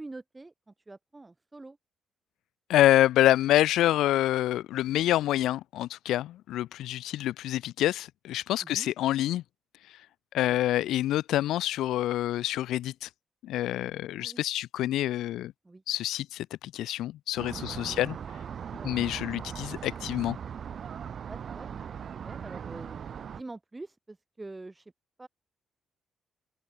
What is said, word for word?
Communauté quand tu apprends en solo? Heu, bah, la majeure, heu, le meilleur moyen, en tout cas, le plus utile, le plus efficace, je pense que Mmh mh. c'est en ligne, heu et notamment sur, heu, sur Reddit. Heu, je Ah sais oui. pas si tu connais, heu, Oui. ce site, cette application, ce réseau social, mais je l'utilise activement. D'accord. Ouais, alors, heu, dis m'en plus parce que je sais pas